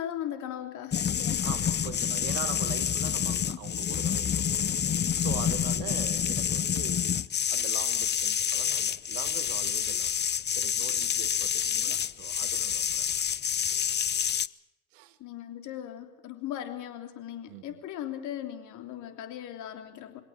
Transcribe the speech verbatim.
அந்த கனவுக்கா ஆமாம் கொஞ்சம் தான். ஏன்னா நம்ம லைஃப்பில் நம்ம அவங்க கூட தான் இருக்கும். ஸோ அதனால் எனக்கு வந்து அந்த லாங் டிஸ்டன்ஸ் அதெல்லாம் இல்லை. லாங் இஸ் ஆல்வேஸ் எல்லாம் there is no replace for this. So அது நான் நம்புகிறேன். நீங்கள் வந்துட்டு ரொம்ப அருமையாக வந்து சொன்னீங்க. எப்படி வந்துட்டு நீங்கள் வந்து உங்கள் கதையை எழுத ஆரம்பிக்கிறப்போ